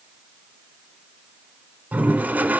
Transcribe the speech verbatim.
(no speech)